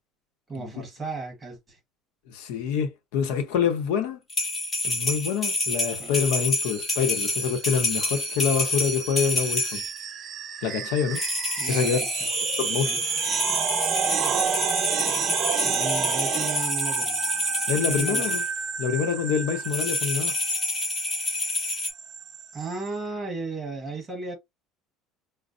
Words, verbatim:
como Y forzada casi. sí, ¿tú sabés cuál es buena? Es muy buena. La de ¿Cuál? Spider-Man Into the Spider-Verse. Esa cuestión es mejor que la basura que fue No Way Home. ¿La cachai o no? No Esa la que era cacho. stop motion. No, de esa no, no me acuerdo. Es la ¿De qué primera, habláis? po. La primera con del Miles Morales animada. Ah, ya, ya, ahí salía